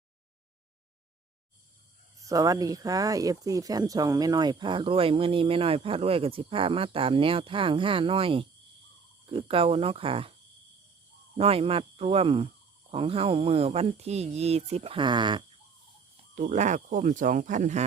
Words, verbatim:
สวัสดีค่ะเอฟซีแฟนช่องแม่น้อยพารวยเมื่อนี้แม่น้อยพารวยกับสิพามาตามแนวทางห้าน้อยคือเก่าเนาะค่ะน้อยมัดร่วมของเฮ้าเมื่อวันที่ยี่สิบห้าตุลาคมสองพันห้า